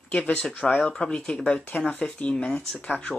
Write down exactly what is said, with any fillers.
give this a try. It'll probably take about ten or fifteen minutes to catch all